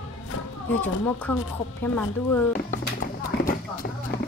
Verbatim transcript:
giờ chúng một khăn khộp thêm màn đua